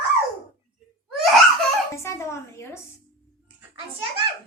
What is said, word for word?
Mesela devam ediyoruz. Aşağıdan.